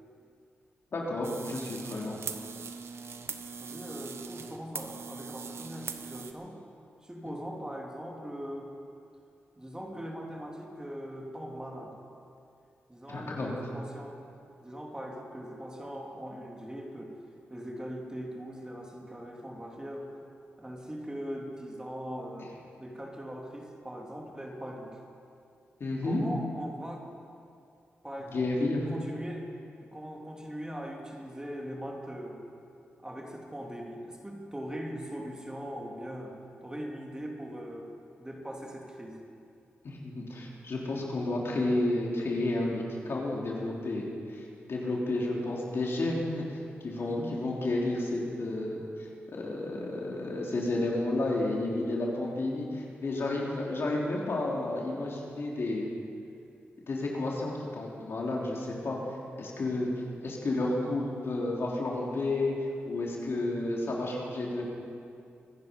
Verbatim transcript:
D'accord, je suis vraiment. Mais, euh, du coup, je commence à- avec la première situation. Supposons par exemple, euh, disons que les mathématiques euh, tombent malades. Disons que les D'accord. équations, disons par exemple que les équations ont une grippe, les égalités tous, les racines carrées font varient, ainsi que, disons, euh, les calculatrices, par exemple, elles paniquent. Comment Mhm. on va, par exemple, Guérir. continuer, con- continuer à utiliser les maths euh, avec cette pandémie? Est-ce que tu aurais une solution ou bien tu aurais une idée pour euh, dépasser cette crise? Je pense qu'on doit créer, créer un médicament, développer, développer, je pense, des gènes qui vont, qui vont guérir cette, euh, euh, ces éléments-là et éliminer la pandémie. Mais j'arrive, j'arrive même pas à imaginer des, des équations qui tombent malades. Je sais pas. Est-ce que, est-ce que leur coupe euh, va flamber ou est-ce que ça va changer de